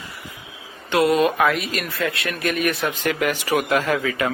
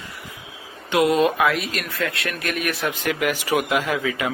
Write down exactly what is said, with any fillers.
तो eye infection के लिए सबसे बेस्ट होता है विटामिन